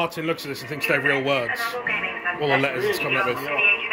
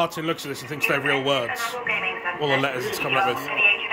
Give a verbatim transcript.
Martin looks at this and thinks they're real words. All the letters it's coming up with.